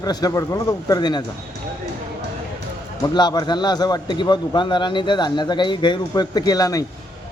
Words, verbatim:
प्रश्न पडतो ना तो उत्तर देण्याचा. मग लाभार्थ्यांना असं वाटतं की बाबा दुकानदारांनी त्या धान्याचा काही गैरउपयोग केला नाही,